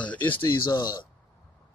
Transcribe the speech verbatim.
Uh, it's these uh